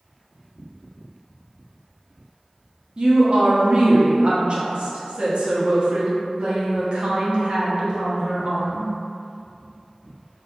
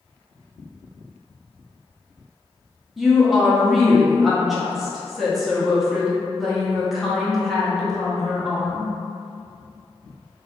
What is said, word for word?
You are really unjust, said Sir Wilfrid, laying a kind hand upon her arm.